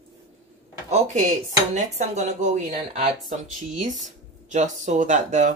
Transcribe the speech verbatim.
Okay, so next I'm gonna go in and add some cheese, just so that the